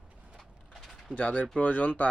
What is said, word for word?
যাদের প্রয়োজন